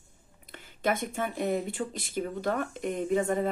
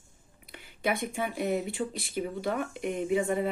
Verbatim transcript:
Gerçekten e, birçok iş gibi bu da e, biraz ara